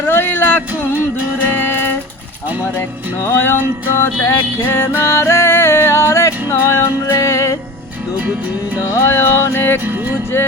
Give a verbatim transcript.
রইলা কোন দূরে আমার এক নয়ন তো দেখে না রে আরেক নয়ন রে তবু দুই নয়নে খুঁজে